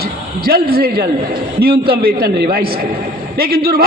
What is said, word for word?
जल्द से जल्द न्यूनतम वेतन रिवाइज करें। लेकिन दुर्भाग्य